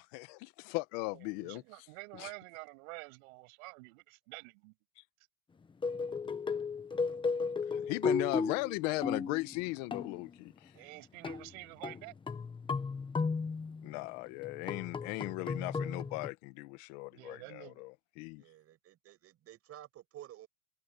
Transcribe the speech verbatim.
Get the fuck off, B M. Jalen Ramsey not on the Rams no more, so I don't get what the fuck that nigga. He been uh, Ramsey been having a great season though, low key. He ain't seen no receivers like that. Nah, yeah, ain't ain't really nothing nobody can do with Shorty yeah, right now nigga. Though. He yeah, they, they, they, they try to put Porter on